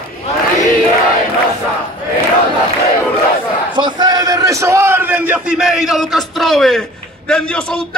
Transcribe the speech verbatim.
María e nosa, e non naceu rasa. Facede resoar dende a cimeira do Castrove, dende os